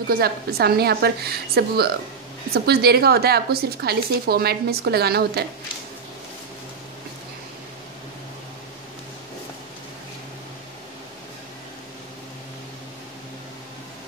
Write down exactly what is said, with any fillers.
Because आप सामने यहाँ पर सब सब कुछ दे रखा होता है, आपको सिर्फ खाली से फॉर्मेट में इसको लगाना होता है।